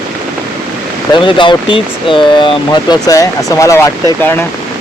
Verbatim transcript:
खरं म्हणजे गावठीच महत्त्वाचं आहे असं मला वाटतं आहे. कारण